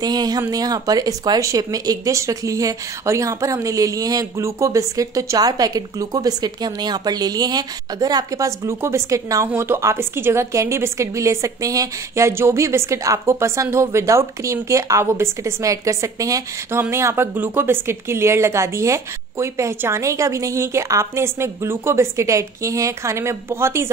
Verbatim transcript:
हैं, हमने यहाँ पर स्क्वायर शेप में एक डिश रख ली है और यहाँ पर हमने ले लिए हैं ग्लूको बिस्किट। तो चार पैकेट ग्लूको बिस्किट के हमने यहाँ पर ले लिए हैं। अगर आपके पास ग्लूको बिस्किट ना हो तो आप इसकी जगह कैंडी बिस्किट भी ले सकते हैं, या जो भी बिस्किट आपको पसंद हो विदाउट क्रीम के आप वो बिस्किट इसमें ऐड कर सकते हैं। तो हमने यहाँ पर ग्लूको बिस्किट की लेयर लगा दी है। कोई पहचानेगा भी नहीं कि आपने इसमें ग्लूको बिस्किट ऐड किए हैं। खाने में बहुत ही